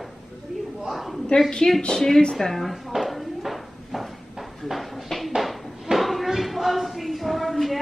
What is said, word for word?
They're cute shoes, though. Come really close, Victoria.